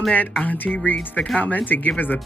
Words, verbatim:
Auntie reads the comments and give us a